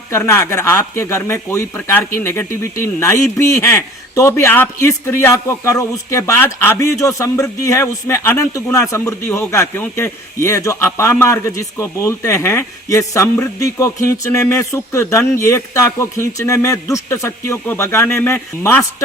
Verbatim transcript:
करना। अगर आपके घर में कोई प्रकार की नेगेटिविटी नहीं भी है तो भी आप इस क्रिया को करो, उसके बाद अभी जो समृद्धि है उसमें अनंत गुना समृद्धि होगा। क्योंकि ये जो अपामार्ग जिसको बोलते हैं, ये समृद्धि को खींचने में, सुख धन एकता को खींचने में, दुष्ट शक्तियों को भगाने में मास्टर